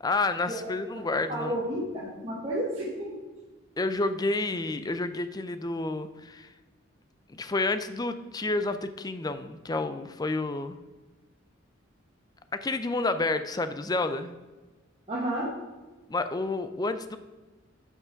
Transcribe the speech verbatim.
Ah, nessas coisas eu não guardo, não. Uma coisa assim. Eu joguei. Eu joguei aquele do. Que foi antes do Tears of the Kingdom, que é o, foi o. Aquele de mundo aberto, sabe, do Zelda? Aham. Ma- O, o antes do.